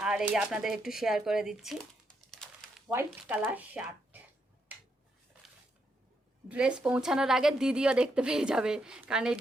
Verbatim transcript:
আর এই আপনাদের একটু শেয়ার করে দিচ্ছি, হোয়াইট কালার শার্ট। ড্রেস পৌঁছানোর আগে দিদিও দেখতে পেয়ে যাবে, কারণ এই